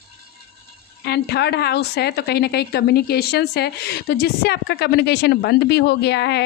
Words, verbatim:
and third house है तो कहीं ना कहीं कम्युनिकेशंस है, तो जिससे आपका कम्युनिकेशन बंद भी हो गया है,